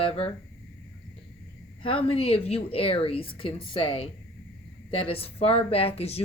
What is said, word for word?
However, how many of you Aries can say that as far back as you